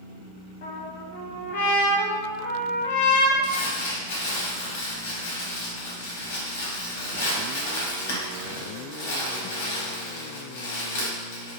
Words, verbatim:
(no speech)